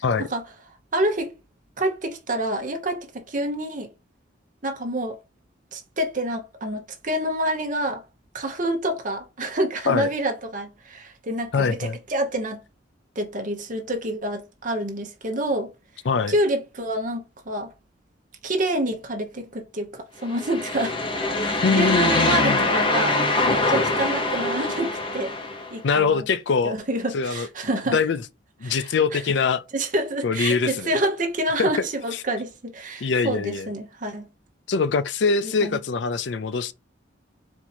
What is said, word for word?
はい。なんか、ある日帰ってきたら、家帰ってきたら急に、なんかもう散ってて、なんかあの机の周りが花粉とか花はい。びらとかでなんかはい。はい。ぐちゃぐちゃってなってたりする時があるんですけど、はい。チューリップはなんか綺麗に枯れていくっていうか、そのなんかうー天然周りとん。かがめっちゃ汚くならなくていいなるほど。かなっていう。結構、それあの、だいぶ実用的なこう理由ですね。実用的な話ばっかりして、いやいそうやいや。ですね。はい。ちょっと学生生活の話に戻し